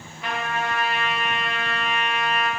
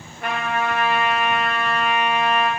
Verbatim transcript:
(no speech)